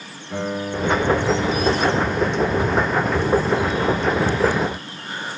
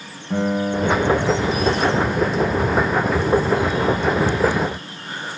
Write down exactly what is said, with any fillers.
(no speech)